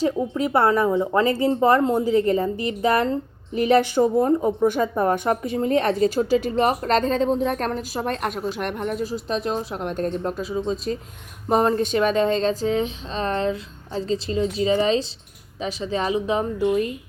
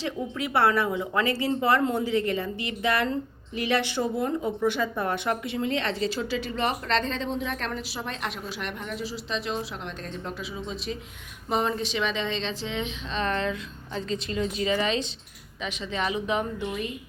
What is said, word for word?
উপরি পাওনা হলো, অনেক দিন পর মন্দিরে গেলাম, দীপদান, লীলা শ্রবণ ও প্রসাদ পাওয়া সব কিছু মিলিয়ে আজকে ছোট্ট একটি ব্লগ। রাধে রাধে বন্ধুরা, কেমন আছো সবাই? আশা করি সবাই ভালো আছো, সুস্থ আছো। সকালবেলা থেকে যে ব্লগটা শুরু করছি, ভগবানকে সেবা দেওয়া হয়ে গেছে। আর আজকে ছিল জিরা রাইস, তার সাথে আলুর দম, দই,